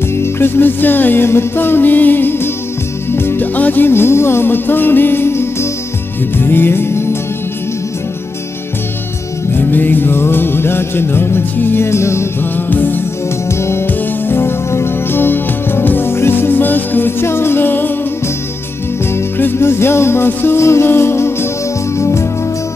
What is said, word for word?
Christmas Day Matoni, the Aji Mua Matoni, you be Mimi go that you know Machi Christmas go chalo, Christmas Yama Solo.